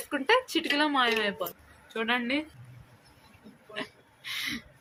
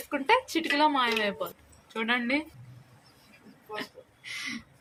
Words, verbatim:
పెట్టుకుంటే చిటికలో మాయమైపోతుంది. చూడండి